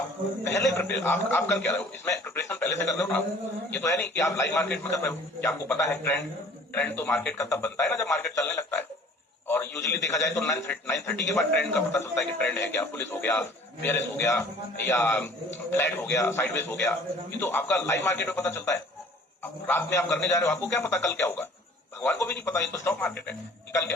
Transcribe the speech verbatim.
पहले आप आप कर क्या रहे हो, इसमें प्रिपरेशन पहले से कर रहे हो आप। ये तो है नहीं कि आप लाइव मार्केट में कर रहे हो कि आपको पता है ट्रेंड ट्रेंड तो मार्केट का तब बनता है ना जब मार्केट चलने लगता है। और यूजुअली देखा जाए तो नाइन थर्टी के बाद ट्रेंड का पता चलता है कि ट्रेंड है क्या, पुलिस हो गया, बेयरिश हो गया या फ्लैट हो गया, साइडवेज हो गया। ये तो आपका लाइव मार्केट में पता चलता है। रात में आप करने जा रहे हो, आपको क्या पता कल क्या होगा, भगवान को भी नहीं पता। ये तो स्टॉक मार्केट है कि कल क्या